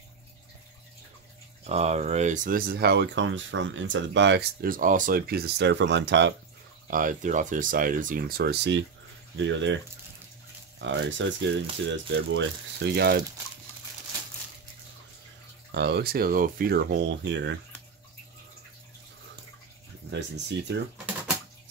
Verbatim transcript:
Alright, so this is how it comes from inside the box. There's also a piece of styrofoam on top. Uh, I threw it off to the side, as you can sort of see. Video there. Alright, so let's get into this bad boy. So we got, uh, looks like a little feeder hole here. Nice and see-through.